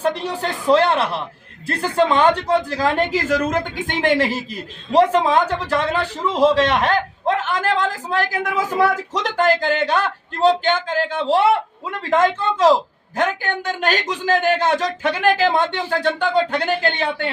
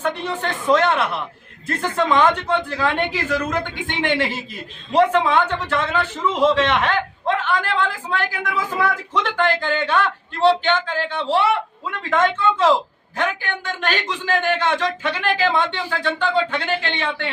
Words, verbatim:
सदियों से सोया रहा, जिस समाज को जगाने की जरूरत किसी ने नहीं की, वो समाज अब जागना शुरू हो गया है और आने वाले समय के अंदर वो समाज खुद तय करेगा कि वो क्या करेगा। वो उन विधायकों को घर के अंदर नहीं घुसने देगा जो ठगने के माध्यम से जनता को ठगने के लिए आते हैं।